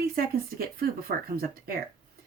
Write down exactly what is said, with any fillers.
thirty seconds to get food before it comes up to air.